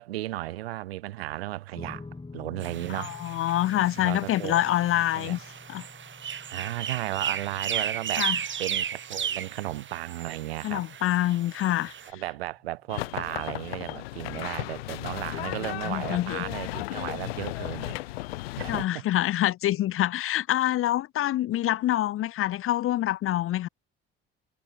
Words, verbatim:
ดีหน่อยที่ว่ามีปัญหาเรื่องแบบขยะล้น อะไรงี้เนาะ อ๋อ ค่ะ ใช่ ก็เปลี่ยนเปรก็แบบ ็นรอยออนไลน์ ขยะ ค่ะ อา ใช่ ว่าออนไลน์ด้วย แล้วก็แบคบ ่ะ เป็นกระทง เป็นขนมปัง อะไรเงี้ยขนครับ มปัง ค่ะ ก็แบบ แบบ แบบพวกปลา อะไรงี้ ก็จะแบบกินไม่ได้ แต่ แต่ตอนหลังเนี่ยก็เริ่มไม่ไหวแล้ว ปลาเนี่ยกินไม่ไหวแล้ว เยอะเกิน ค่ะ ค่ะ ๆ จริงค่ะ อ่า แล้วตอน มีรับน้องไหมคะ? ได้เข้าร่วมรับน้องไหมคะ?